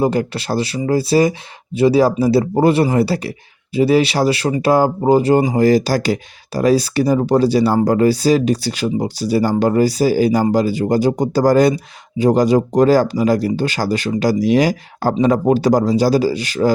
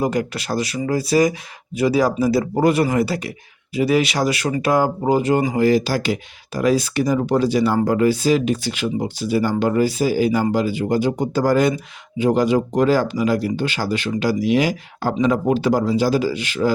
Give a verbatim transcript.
একটা সাজেশন রয়েছে, যদি আপনাদের প্রয়োজন হয়ে থাকে, যদি এই সাজেশনটা প্রয়োজন হয়ে থাকে তারা স্ক্রিনের উপরে যে নাম্বার রয়েছে, ডিসক্রিপশন বক্সে যে নাম্বার রয়েছে, এই নাম্বারে যোগাযোগ করতে পারেন। যোগাযোগ করে আপনারা কিন্তু সাজেশনটা নিয়ে আপনারা পড়তে পারবেন। যাদের